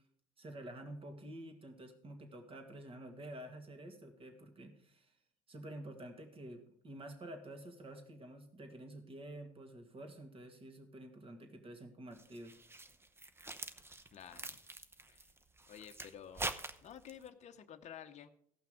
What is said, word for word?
se relajan un poquito, entonces como que toca presionarlos, ve, vas a hacer esto, ¿qué? Porque es súper importante que, y más para todos estos trabajos que digamos requieren su tiempo, su esfuerzo, entonces sí es súper importante que todos sean como activos. Claro. Oye, pero... No, qué divertido es encontrar a alguien